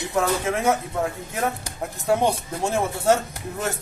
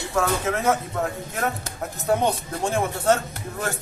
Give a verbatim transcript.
y para lo que venga y para quien quiera, aquí estamos, Demonio Baltasar y Blue.